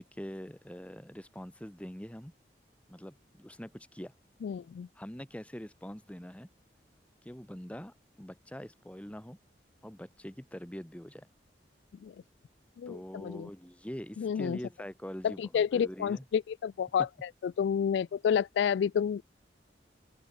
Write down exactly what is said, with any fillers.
के रिस्पॉन्सेज देंगे हम, मतलब उसने कुछ किया, हम्म हमने कैसे रिस्पॉन्स देना है कि वो बंदा बच्चा स्पॉइल ना हो और बच्चे की तरबियत भी हो जाए। yes, समझ तो गई। ये हम्म इसके हम्म, लिए समझ तो साइकोलॉजी टीचर बहुत की जरूरी है। रिस्पॉन्सिबिलिटी तो बहुत है, तो तुम, मेरे को तो लगता है अभी तुम